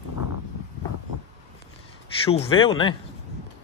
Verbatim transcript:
Choveu, né?